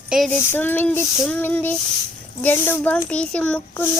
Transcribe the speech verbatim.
ఏది తుమ్మింది తుమ్మింది జండు బాం తీసి ముక్కులో